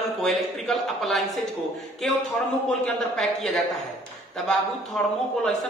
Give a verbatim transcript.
को electrical appliances को क्यों थर्मोकोल के अंदर पैक किया जाता है? तब बाबू थर्मोकोल ऐसा